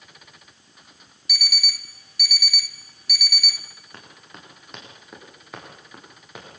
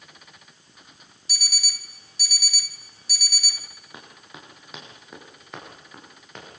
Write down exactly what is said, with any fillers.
(no speech)